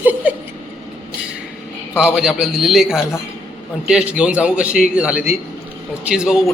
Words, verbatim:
पावभाजी आपल्याला दिलेली आहे खायला, पण टेस्ट घेऊन सांगू कशी झाली ती. चीज बघू